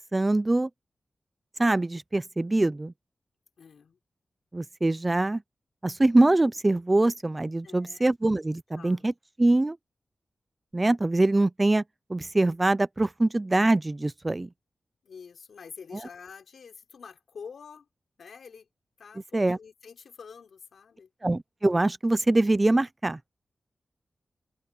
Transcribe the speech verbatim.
passando, sabe, despercebido. É. Você já a sua irmã já observou, seu marido já É, observou, mas ele está bem exato. quietinho, né, talvez ele não tenha observado a profundidade disso aí. Isso, mas ele Né. já disse: "Tu marcou", né, ele tá Pois é. sempre me incentivando, sabe. Então, eu acho que você deveria marcar.